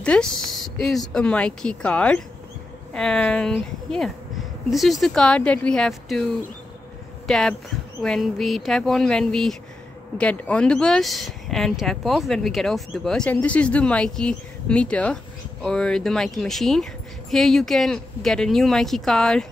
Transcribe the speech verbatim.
This is a Myki card, and yeah, this is the card that we have to tap when we tap on when we get on the bus and tap off when we get off the bus. And this is the Myki meter or the Myki machine. Here you can get a new Myki card,